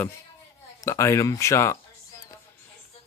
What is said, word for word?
the item shop.